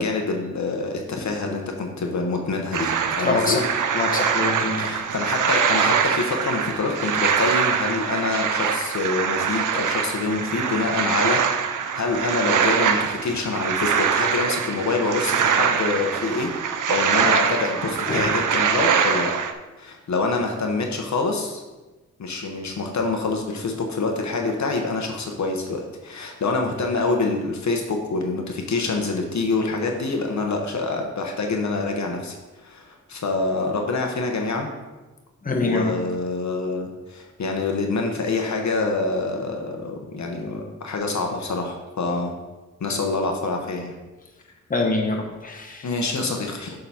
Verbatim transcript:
جانب ال- التفاهة اللي انت كنت مدمنها دي، فاهم معاك قصدي؟ صح، معاك صح مليون في المية. انا حتى انا حتى في فترة من الفترات كنت بقيم هل انا شخص مفيد او شخص غير مفيد بناء على هل انا لو جالي نوتيفيكيشن على الفيسبوك حد ماسك الموبايل وبص في حد في ايه، او ان انا اتابع البوست بتاعي جبت لايك ولا لا. لو انا ما اهتمتش خالص، مش مش مهتم خالص بالفيسبوك في الوقت الحالي بتاعي، يبقى انا شخص كويس دلوقتي. لو انا مهتم قوي بالفيسبوك والنوتيفيكيشنز اللي بتيجي والحاجات دي، يبقى انا لا ش- بحتاج ان انا اراجع نفسي. فربنا يعافينا جميعا. امين و يا رب. يعني الادمان في اي حاجه يعني حاجه صعبه بصراحه، فنسال الله العفو والعافيه. امين يا رب. ماشي يا صديقي.